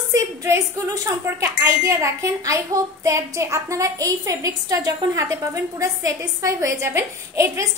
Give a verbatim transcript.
Exclusive ড্রেসগুলো সম্পর্কে idea রাখেন। আই হোপ দ্যাট যে আপনারা এই ফেব্রিক্সটা যখন হাতে পাবেন পুরো স্যাটিসফাই হয়ে যাবেন। এই ড্রেস